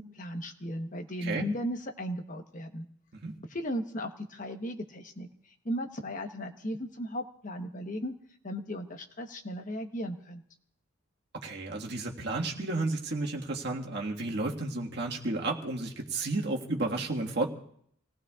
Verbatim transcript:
Plan spielen, bei denen Okay. Hindernisse eingebaut werden. Mhm. Viele nutzen auch die Drei-Wege-Technik. Immer zwei Alternativen zum Hauptplan überlegen, damit ihr unter Stress schnell reagieren könnt. Okay, also diese Planspiele hören sich ziemlich interessant an. Wie läuft denn so ein Planspiel ab, um sich gezielt auf Überraschungen vor